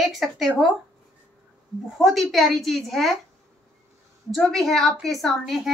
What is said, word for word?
देख सकते हो बहुत ही प्यारी चीज है, जो भी है आपके सामने है।